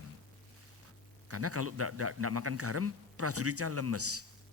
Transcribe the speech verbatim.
Karena kalau tidak makan garam, prajuritnya lemes.